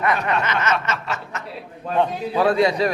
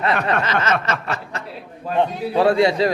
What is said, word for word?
परत याच्या